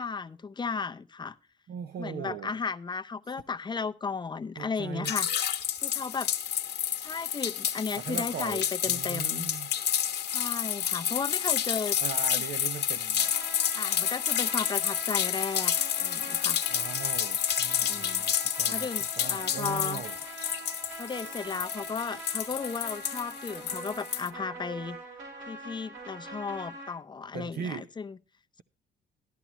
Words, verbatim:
อย่าง ทุกอย่างค่ะ โอ้โฮ เหมือนแบบอาหารมาเขาก็จะตักให้เราก่อน อดีะไรใจ อย่างเงี้ยค่ะ คือเขาแบบ ใช่ คืออันเนี้ย ตักใคหือไดเรา้ก่ใจอน ไปเอืต็ม ม ๆ ใช่ค่ะ เพราะว่าไม่เคยเจอ อา อันนี้ อันนี้มันเป็น อา มันก็คือเป็นความประทับใจแรก อะไรอย่างเงี้ยค่ะ ว้าว อือืม ม ถูกต้อง พอดื่ม ถูกต้ออ่ง า พว้าอ ว พอเดตเสร็จแล้วเขาก็ เขาก็รู้ว่าเราชอบดื่ม เขาก็แบบ อา พาไปที่ที่เราชอบต่อ อะเตร็มทยอย่างเงีี้่ ย ซึ่ง